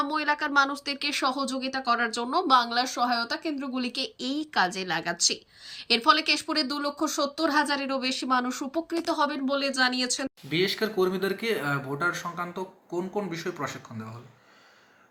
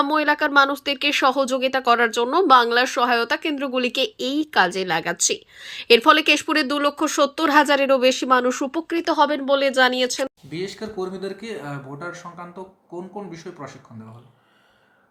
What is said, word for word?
গ্রাম্য এলাকার মানুষদেরকে সহযোগিতা করার জন্য বাংলার সহায়তা কেন্দ্রগুলিকে এই কাজে লাগাচ্ছি। এর ফলে কেশপুরে দু লক্ষ সত্তর হাজারেরও বেশি মানুষ উপকৃত হবেন বলে জানিয়েছেন। বিএসকের কর্মীদেরকে ভোটার সংক্রান্ত কোন কোন বিষয়ে প্রশিক্ষণ দেওয়া হলো?